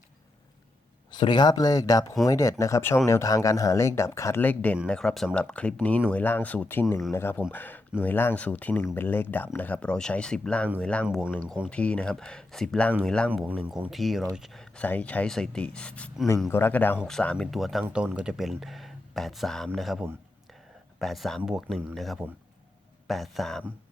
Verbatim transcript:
สวัสดีครับเลขดับหวยเด็ดนะครับช่องแนวทางการหาเลขดับคัดเลขเด่นนะครับสำหรับคลิปนี้หน่วยล่างสูตรที่หนึ่งนะครับผมหน่วยล่างสูตรที่หนึ่งเป็นเลขดับนะครับเราใช้สิบล่างหน่วยล่างบวกหนึ่งคงที่นะครับสิบล่างหน่วยล่างบวกหนึ่งคงที่เราใช้ใช้สถิติหนึ่งกรกฎาคมหกสามเป็นตัวตั้งต้นก็จะเป็นแปดสามนะครับผมแปดสามบวกหนึ่งนะครับผมแปดสาม